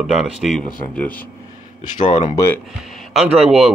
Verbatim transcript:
Adonis Stevenson just destroyed him. But Andre Ward